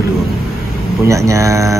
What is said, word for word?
punyanya